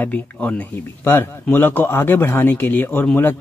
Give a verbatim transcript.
भी और नहीं भी। पर मुल्क को आगे बढ़ाने के लिए और मुल्क